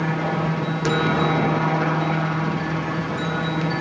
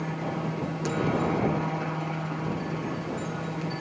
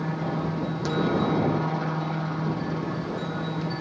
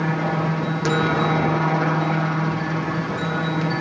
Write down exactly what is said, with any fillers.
(no speech)